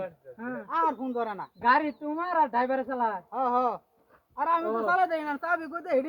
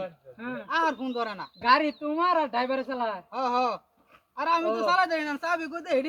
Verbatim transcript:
আর phone করে না গাড়ি তোমার আর ড্রাইভারে চালায় হ্যাঁ হ্যাঁ আর আমি তো চালা দেই না চাবি কই দে